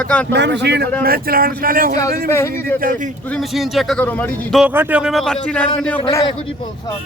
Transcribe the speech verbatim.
ਮੈਂ ਮਸ਼ੀਨ ਮੈਂ ਚਲਾਨ ਕਰਾ ਲਿਆ ਹੁਣ ਮਸ਼ੀਨ ਦੀ ਚੱਲਦੀ ਤੁਸੀਂ ਮਸ਼ੀਨ ਚੈੱਕ ਕਰੋ ਮਾੜੀ ਜੀ ਦੋ ਘੰਟੇ ਹੋ ਗਏ ਮੈਂ ਪਰਚੀ ਲੈਣ ਕੰਨੀ ਖੜਾ।